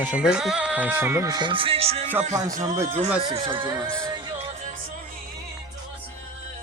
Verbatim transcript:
پنجشنبه پنجشنبه میشه؟ شب پنجشنبه، جمعه است، شب جمعه است.